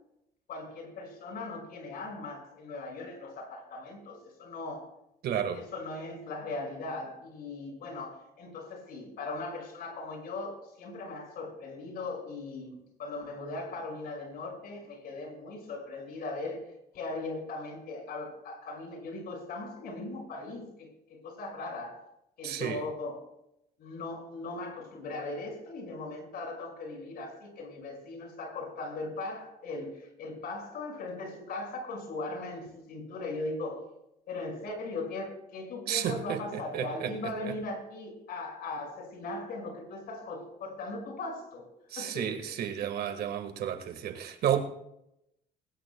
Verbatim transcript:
cualquier persona no tiene armas en Nueva York en los apartamentos. Eso no, Claro. eso no es la realidad. Y bueno, entonces sí, para una persona como yo siempre me ha sorprendido y cuando me mudé a Carolina del Norte me quedé muy sorprendida a ver que abiertamente a, a, camina. Yo digo, estamos en el mismo país, qué, qué cosa rara que Sí, yo no, no me acostumbré a ver esto y de momento ahora tengo que vivir así, que mi vecino está cortando el, pa el, el pasto enfrente de su casa con su arma en su cintura. Y yo digo, pero en serio, ¿qué, qué tú piensas va a pasar? ¿Que alguien va a venir aquí a, a asesinarte en lo que tú estás cortando tu pasto? Sí, sí, llama, llama mucho la atención. No,